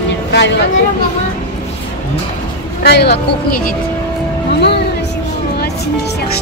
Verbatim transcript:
Правила кухни. Правила кухни, дети. Мама,